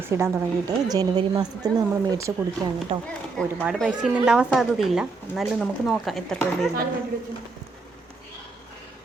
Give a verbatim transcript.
ഇടാൻ തുടങ്ങിയിട്ട് ജനുവരി മാസത്തിൽ നമ്മൾ മേടിച്ച് കുടിക്കുകയാണ് കേട്ടോ. ഒരുപാട് പൈസ ഒന്നും ഉണ്ടാവാൻ സാധ്യതയില്ല, എന്നാലും നമുക്ക് നോക്കാം എത്ര രൂപയുണ്ടെന്ന്.